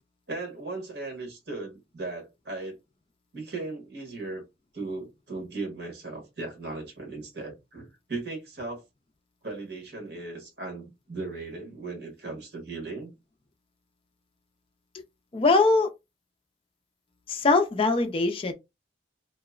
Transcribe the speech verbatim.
And once I understood that, I became easier to to give myself the acknowledgement instead. Do you think self validation is underrated when it comes to healing? Well, self validation